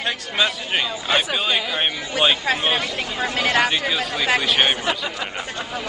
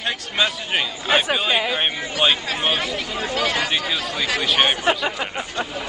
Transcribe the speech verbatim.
Text messaging. That's I feel okay. like I'm like the most ridiculously cliche person right now.